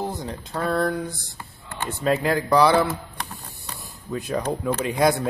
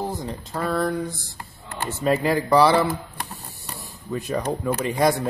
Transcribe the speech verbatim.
and it turns its magnetic bottom, which I hope nobody has a